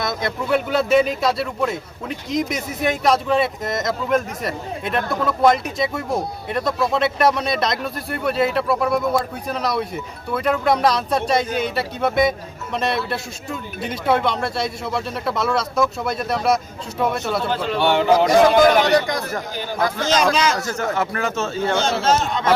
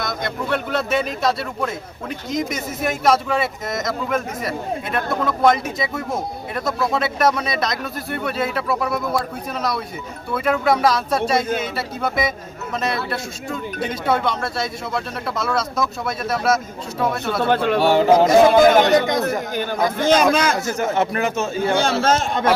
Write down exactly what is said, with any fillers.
অ্যাপ্রুভেলগুলো দেন এই কাজের উপরে, উনি কি বেসিসে এই কাজগুলোর অ্যাপ্রুভেল দিচ্ছেন? এটার তো কোনো কোয়ালিটি চেক হইব, এটা তো প্রপার একটা মানে ডায়াগনোসিস হইব যে এটা প্রপারভাবে ওয়ার্ক হয়েছে না না হয়েছে। তো ওইটার উপরে আমরা আনসার চাই যে এটা কীভাবে মানে এটা সুষ্ঠু জিনিসটা হইব। আমরা চাই যে সবার জন্য একটা ভালো রাস্তা হোক, সবাই যাতে আমরা সুষ্ঠুভাবে চলাচল করি। আপনারা তো